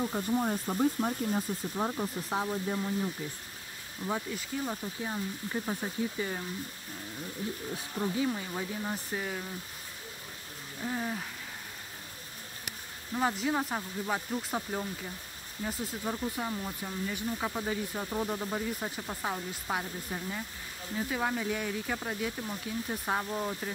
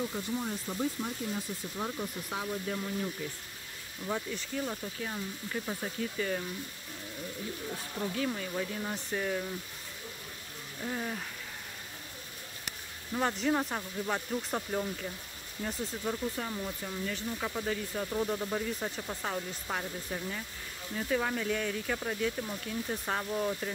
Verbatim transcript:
kad žmonės labai smarkiai nesusitvarko su savo demoniukais. Vat iškyla tokie, kaip pasakyti, sprogimai, vadinasi, e, nu vat, žinot, sako, kaip vat, trūksta plionkė, nesusitvarku su emocijom, nežinau, ką padarysiu, atrodo dabar visą čia pasaulį išspardys, ar ne? Nu, tai va, mėlėjai, reikia pradėti mokinti savo treniruotę.